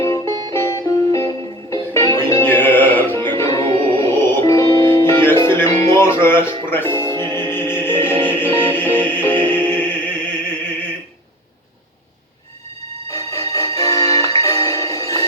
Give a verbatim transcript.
Мой нежный друг, если можешь, прости.